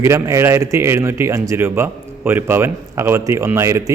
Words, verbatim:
Gram ഏഴായിരത്തി എഴുന്നൂറ്റി അഞ്ച് രൂപ. ഒരു പവൻ അറുപത്തി ഒന്നായിരത്തി